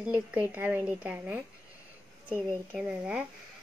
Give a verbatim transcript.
Look കിട്ടാൻ വേണ്ടിയിട്ടാണ് ചെയ്തിരിക്കുന്നത്.